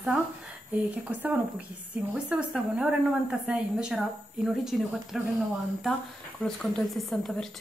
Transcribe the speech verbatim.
eh, che costavano pochissimo. Questa costava un euro e novantasei, invece era in origine quattro euro e novanta con lo sconto del sessanta per cento.